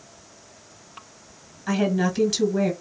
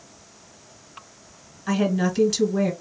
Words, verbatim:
I had nothing to wear.